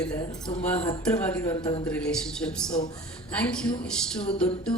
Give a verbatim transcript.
ಇದೆ, ತುಂಬಾ ಹತ್ತಿರವಾಗಿರುವಂತ ಒಂದು ರಿಲೇಶನ್ಶಿಪ್. So thank you. ಇಷ್ಟು ದೊಡ್ಡ